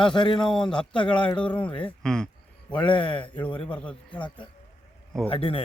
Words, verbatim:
ಸರಿ ನಾವು ಒಂದು ಹತ್ತು ಗಳ ಹಿಡಿದ್ರು ರೀ ಒಳ್ಳೆ ಇಳುವರಿ ಬರ್ತದೆ ಹೇಳಕ್ಕೆ ಅಡ್ಡಿನೇ